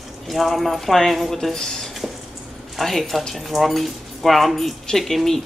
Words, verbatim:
Y'all, I'm not playing with this. I hate touching raw meat, ground meat, chicken meat.